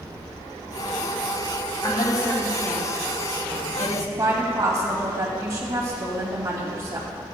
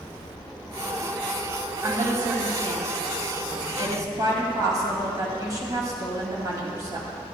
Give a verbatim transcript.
Under the circumstances, it is quite impossible that you should have stolen the money yourself.